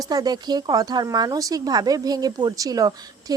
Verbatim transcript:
অবস্থা দেখে কথার মানসিকভাবে ভেঙে পড়ছিল। ঠিক